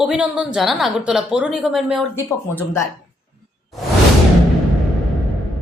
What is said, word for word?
অভিনন্দন জানান আগরতলা পৌর নিগমের মেয়র দীপক মজুমদার।